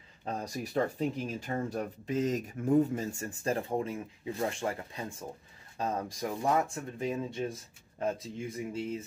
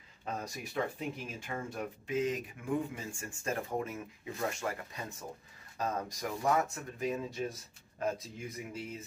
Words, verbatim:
Uh, so you start thinking in terms of big movements instead of holding your brush like a pencil. Um, so lots of advantages uh, to using these.